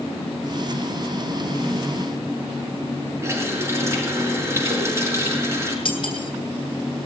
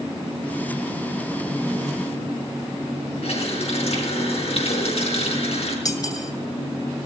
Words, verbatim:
(no speech)